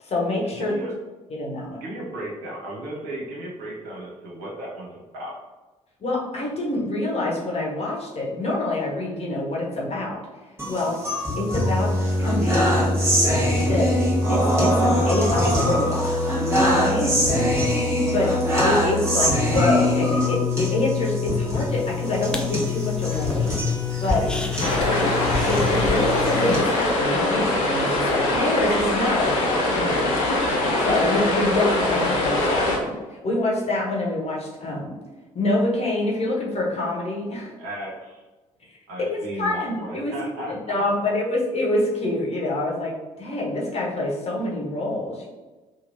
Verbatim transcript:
So make sure you get in that one. Give me a breakdown. I was going to say, give me a breakdown as to what that one's about. Well, I didn't realize when I watched it. Normally I read, you know, what it's about. Well, it's about I'm not the same anymore. I'm not the same. But not it's the like, same. It, it, it answers, it's hard to, because I don't want to read too much of it. But it's, we watched that one and we watched um, Novocaine. If you're looking for a comedy, uh, it was fun. It was no, but it was it was cute. You know, I was like, dang, this guy plays so many roles.